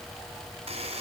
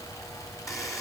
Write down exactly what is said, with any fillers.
(no speech)